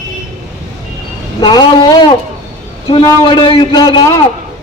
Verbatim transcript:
ನಾವು ಚುನಾವಣೆ ಇದ್ದಾಗ